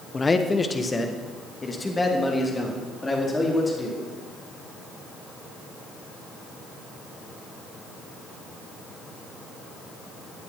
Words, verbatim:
When I had finished, he said, "It is too bad the money is gone, but I will tell you what to do.